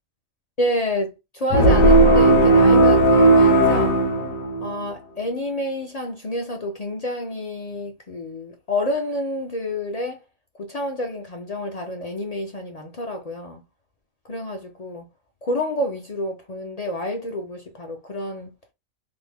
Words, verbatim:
예. 좋아하지 않았는데 이렇게 나이가 들면서 어 애니메이션 중에서도 굉장히 그 어른들의 고차원적인 감정을 다룬 애니메이션이 많더라고요. 그래 가지고 고런 거 위주로 보는데 와일드 로봇이 바로 그런